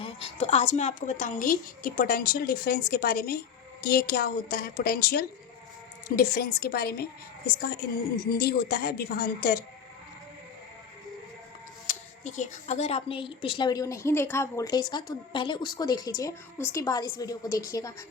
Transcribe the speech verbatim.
तो आज मैं आपको बताऊंगी कि पोटेंशियल डिफरेंस के बारे में ये क्या होता है। पोटेंशियल डिफरेंस के बारे में इसका हिंदी होता है विभवांतर। देखिए, अगर आपने पिछला वीडियो नहीं देखा वोल्टेज का तो पहले उसको देख लीजिए, उसके बाद इस वीडियो को देखिएगा।